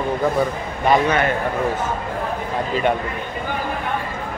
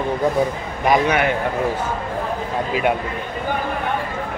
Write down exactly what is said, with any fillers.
होगा पर डालना है हर रोज, आप भी डाल दीजिए।